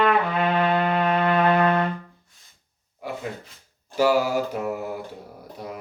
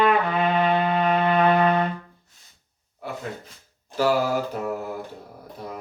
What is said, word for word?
Aferin. Da da da.